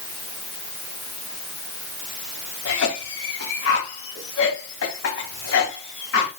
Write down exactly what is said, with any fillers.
(no speech)